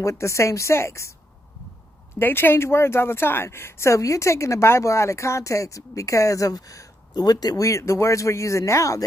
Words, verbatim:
with the same sex. They change words all the time. So if you're taking the Bible out of context because of what the, we, the words we're using now,